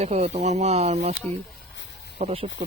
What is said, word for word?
দেখো তোমার মা আর মাসি ফটোশুট করছে।